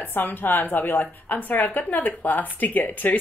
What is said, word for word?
Sometimes I'll be like, I'm sorry, I've got another class to get to.